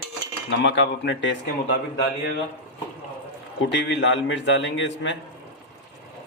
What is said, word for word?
नमक आप अपने टेस्ट के मुताबिक डालिएगा। कुटी हुई लाल मिर्च डालेंगे इसमें।